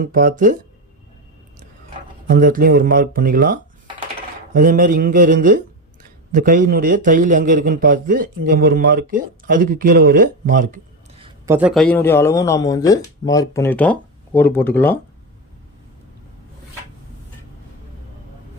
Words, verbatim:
பார்த்து அந்த இடத்துலையும் ஒரு மார்க் பண்ணிக்கலாம். அதேமாதிரி இங்கே இருந்து இந்த கையினுடைய தையல் எங்கே இருக்குதுன்னு பார்த்து இங்கே ஒரு மார்க்கு, அதுக்கு கீழே ஒரு மார்க்கு. பார்த்தா கையினுடைய அளவும் நாம் வந்து மார்க் பண்ணிட்டோம். கோடு போட்டுக்கலாம்.